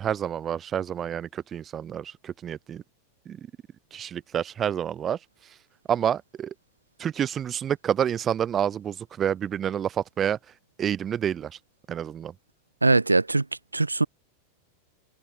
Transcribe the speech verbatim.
Her zaman var. Her zaman yani kötü insanlar, kötü niyetli e, kişilikler her zaman var. Ama e, Türkiye sunucusundaki kadar insanların ağzı bozuk veya birbirlerine laf atmaya eğilimli değiller en azından. Evet ya Türk Türk